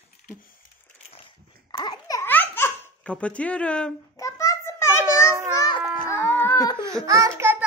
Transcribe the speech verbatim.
Anne anne. Kapatıyorum. Kapatın ben diyorsun. Arkada.